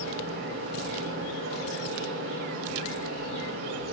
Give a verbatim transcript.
(no speech)